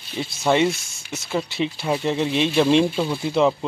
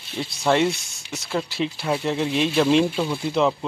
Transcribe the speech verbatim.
ये साइज इसका ठीक ठाक है। अगर यही ज़मीन पे होती तो आपको